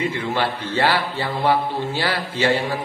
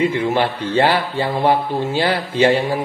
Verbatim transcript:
di rumah dia, yang waktunya dia yang